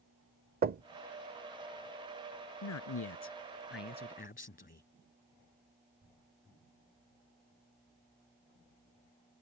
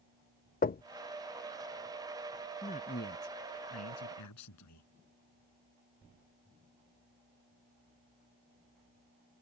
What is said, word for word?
Not yet, I answered absently.